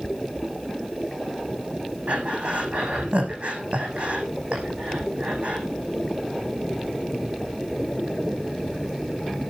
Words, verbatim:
(no speech)